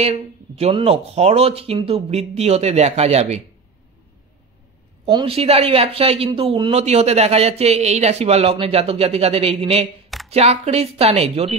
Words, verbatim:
এর জন্য খরচ কিন্তু বৃদ্ধি হতে দেখা যাবে। অংশীদারি ব্যবসায় কিন্তু উন্নতি হতে দেখা যাচ্ছে এই রাশি বা লগ্নের জাতক জাতিকাদের এই দিনে। চাকরির স্থানে জটিল